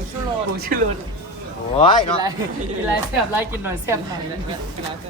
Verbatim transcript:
ชูรสชูรสโอ้ยเนาะกินไรแซ่บไรกินหน่อยแซ่บหน่อย